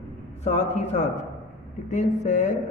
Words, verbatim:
साथ ही साथ लिखते हैं